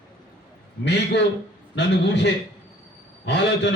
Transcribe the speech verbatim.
మీకు నన్ను ఊసే ఆలోచన